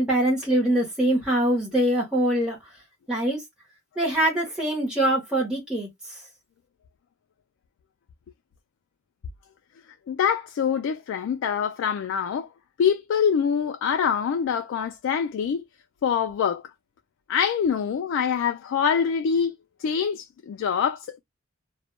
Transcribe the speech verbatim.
Parents lived in the same house their whole lives. They had the same job for decades. That's so different uh, from now. People move around uh, constantly for work. I know I have already changed jobs